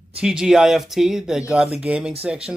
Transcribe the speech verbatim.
T G I F T, the yes. Godly Gaming section.